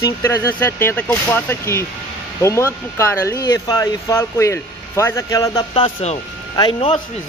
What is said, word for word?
cinco trezentos e setenta que eu faço aqui. Eu mando pro cara ali e falo, e falo com ele, faz aquela adaptação. Aí nós fizemos.